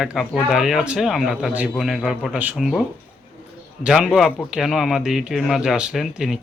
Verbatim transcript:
এক আপু দাঁড়িয়ে আছে, আমরা তার জীবনের গল্পটা শুনবো, জানবো আপু কেন আমাদের ইউটিউবের মাঝে আসলেন, তিনি